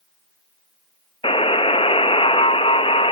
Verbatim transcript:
(no speech)